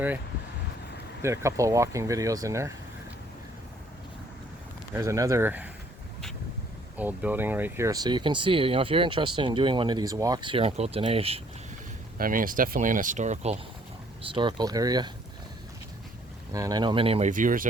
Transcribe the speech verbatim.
Did a couple of walking videos in there. There's another old building right here. So you can see, you know, if you're interested in doing one of these walks here on Côte-des-Neiges, I mean, it's definitely an historical historical area. And I know many of my viewers